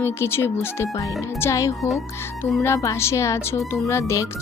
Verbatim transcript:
আমি কিছুই বুঝতে পারি না। যাই হোক, তোমরা পাশে আছো, তোমরা দেখছো